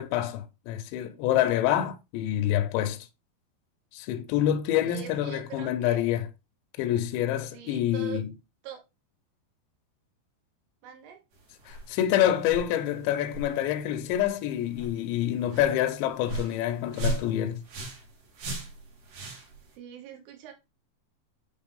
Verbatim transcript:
paso, es decir, órale va y le apuesto. Si tú lo tienes, te lo recomendaría que lo hicieras y... Sí, te, lo, te digo que te, te recomendaría que lo hicieras y, y, y no perdieras la oportunidad en cuanto la tuvieras.